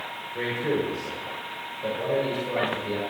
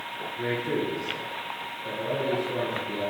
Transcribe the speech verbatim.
very curious. But all these ones, they are